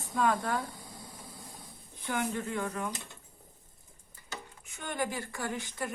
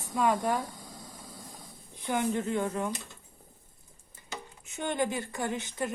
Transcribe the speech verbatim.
esnada söndürüyorum. Şöyle bir karıştırıyorum.